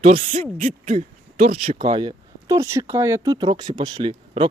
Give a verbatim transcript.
Тор сидіти. Тор чекає. Тор чекає, тут Роксі пішли. Роксі